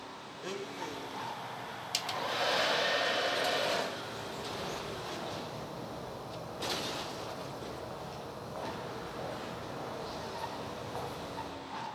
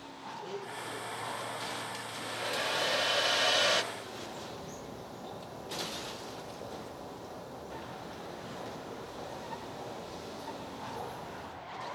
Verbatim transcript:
(no speech)